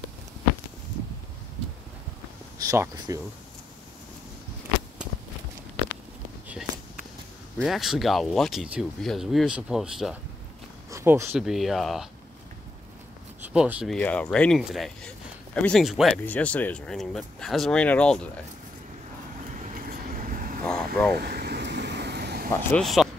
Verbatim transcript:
soccer field. We actually got lucky too, because we were supposed to supposed to be uh supposed to be uh raining today. Everything's wet because yesterday was raining, but it hasn't rained at all today. Oh, bro. Right, so this